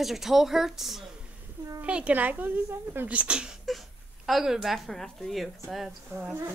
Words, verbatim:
Because her toe hurts? No. Hey, can I go to the bathroom? I'm just kidding. I'll go to the bathroom after you, because I have to go after you.